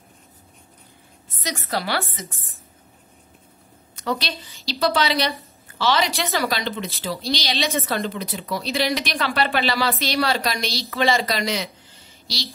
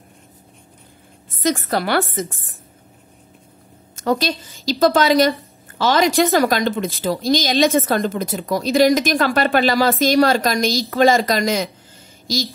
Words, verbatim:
six comma six. Okay, இப்போ பாருங்க R H S நம்ம கண்டுபிடிச்சிட்டோம். இங்க L H S கண்டுபிடிச்சிருக்கோம். இது ரெண்டுத்தையும் கம்பேர் பண்ணலாமா? சேமா இருக்கான்னு, ஈக்குவலா இருக்கான்னு?